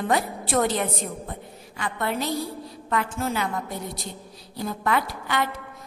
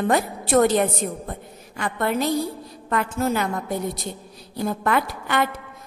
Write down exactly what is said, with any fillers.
Number ચોર્યાસી ઉપર. આપણને અહીં પાઠનું નામ આપેલું છે. એમાં પાઠ આઠ